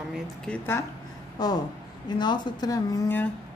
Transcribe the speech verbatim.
Aqui, tá? Ó, e nossa traminha